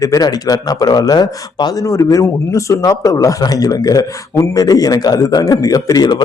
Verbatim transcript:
பேர் அடிக்கலாட்டினா பரவாயில்ல, பதினோரு பேரும் ஒன்னு சொன்னாப்புல விளையாடுறாங்க. உண்மையிலே எனக்கு அதுதாங்க மிகப்பெரிய